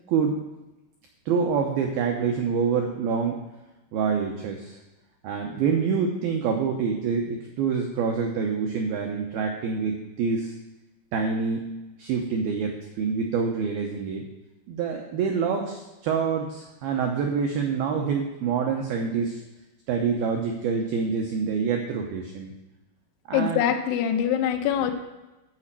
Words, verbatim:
could throw off their calculation over long voyages. And when you think about it, the explorers crosses the ocean were interacting with this tiny shift in the Earth spin without realizing it. The, their logs, charts, and observation now help modern scientists study logical changes in the Earth rotation. And Exactly, and even I can